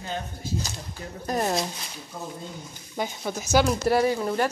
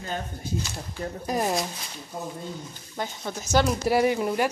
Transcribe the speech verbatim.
عارفه شي تفكر. اه الله يحفظ حساب من الدراري من ولاد